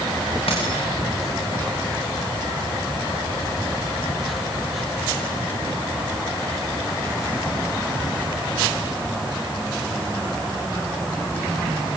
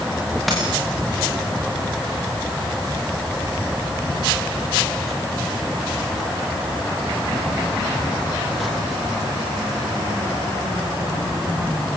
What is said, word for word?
(no speech)